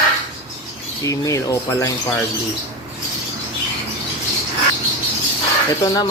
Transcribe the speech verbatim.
Female, opaline Parbleu. Ito naman